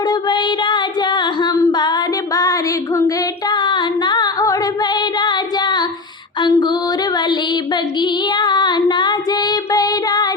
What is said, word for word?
ओढ़बै राजा हम बार बार घुंघटा ना ओढ़बै राजा अंगूर वाली बगिया ना जइबै राजा।